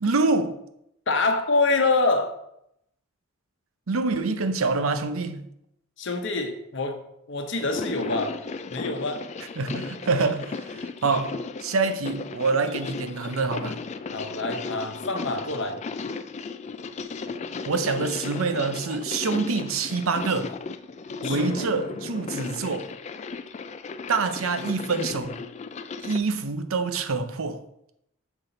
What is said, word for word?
鹿，答对了，鹿有一根脚的吗，兄弟？兄弟，我我记得是有吧？没有吗？好，下一题我来给你一点难的好吗？好，来啊，放马过来。我想的词汇呢是兄弟七八个围着柱子坐，大家一分手，衣服都扯破。